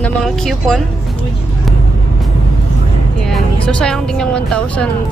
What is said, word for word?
na mga coupon. Yan. So, sayang din yung one thousand